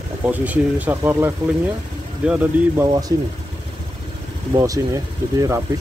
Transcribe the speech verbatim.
Posisi saklar levelingnya dia ada di bawah sini, di bawah sini ya, jadi rapi.